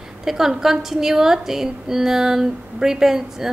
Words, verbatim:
Thế còn continuous thì uh, prevent